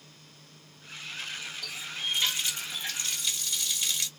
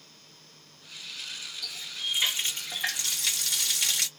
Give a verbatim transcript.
(no speech)